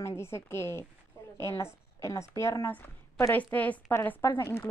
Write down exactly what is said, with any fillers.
Me dice que en las, en las piernas, pero este es para la espalda, incluso